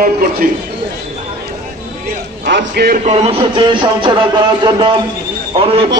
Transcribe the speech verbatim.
করছি আজকের কর্মসূচি সংশোধন করার জন্য অনুরোধ